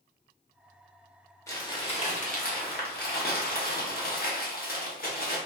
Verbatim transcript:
(no speech)